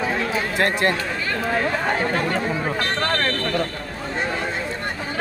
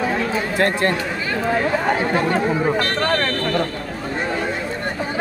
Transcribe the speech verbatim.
chain chain